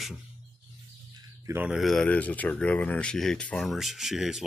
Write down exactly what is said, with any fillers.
If you don't know who that is, it's our governor. She hates farmers. She hates